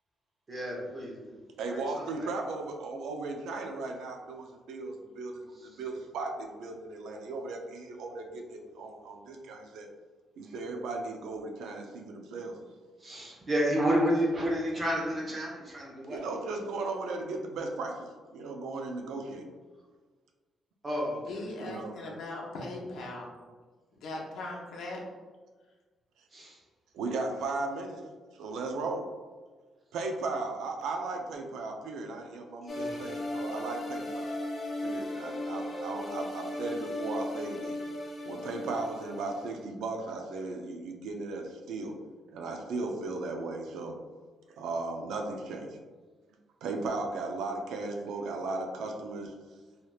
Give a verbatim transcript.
Yeah, please do. Hey, Wall Street Travel over, over in China right now doing some deals, building the building spot they were building in Atlanta. He over there, he over there getting it on, on discount. He said, he said everybody need to go over to China and see for themselves. Yeah, he, what, what, is he, what is he trying to do in China? He's trying to do what? You know, just going over there to get the best prices. You know, going and negotiating. Oh, okay. He asking about PayPal. Got time for that? We got five minutes, so let's roll. PayPal, I, I like PayPal. Period. I, I'm just saying, you know, I like PayPal. Period. I, I, I, I've said it before. I'll say it again. When PayPal was at about sixty bucks, I said you, you're getting it at a steal, and I still feel that way. So um, nothing's changed. PayPal got a lot of cash flow, got a lot of customers.